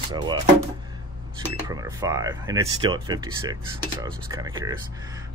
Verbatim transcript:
So uh, this should be perimeter five, and it's still at fifty-six. So I was just kind of curious.